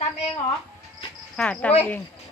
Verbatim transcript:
ตำเองเหรอค่ะตำเอง